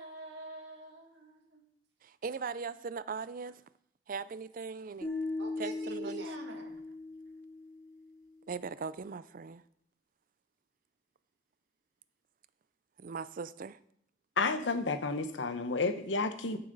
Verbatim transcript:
Anybody else in the audience have anything? Any testimonies? They better go get my friend. My sister. I ain't coming back on this call no more. If y'all keep